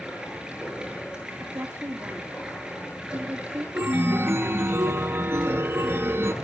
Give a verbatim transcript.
Chapter one.